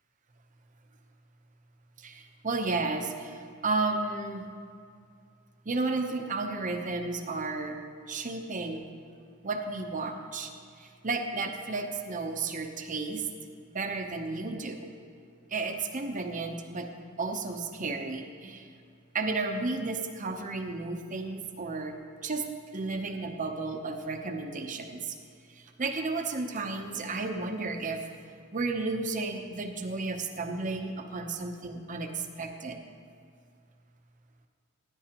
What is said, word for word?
Well, yes. Um, you know what? I think algorithms are shaping what we watch. Like Netflix knows your taste better than you do. I- It's convenient, but also scary. I mean, are we discovering new things or just living in a bubble of recommendations? Like, you know what? Sometimes I wonder if we're losing the joy of stumbling upon something unexpected.